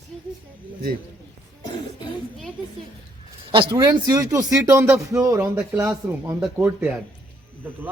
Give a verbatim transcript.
A students used to sit on the floor, on the classroom, on the courtyard.